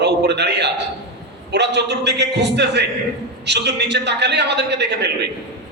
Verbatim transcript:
উপরে দাঁড়িয়ে আছে, ওরা চতুর্দিকে খুঁজতেছে, শুধু নিচে তাকালেই আমাদেরকে দেখে ফেলবে।